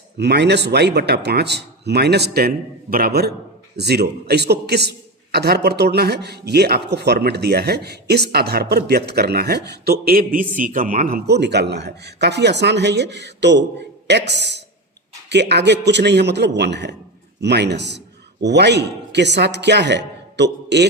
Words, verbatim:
Minus Y बटा पाँच minus ten बराबर जीरो। इसको किस आधार पर तोड़ना है, ये आपको फॉर्मेट दिया है, इस आधार पर व्यक्त करना है। तो ए बी सी का मान हमको निकालना है। काफी आसान है ये। तो x के आगे कुछ नहीं है मतलब वन है, माइनस y के साथ क्या है तो एक